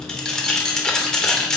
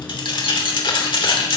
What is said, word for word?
(no speech)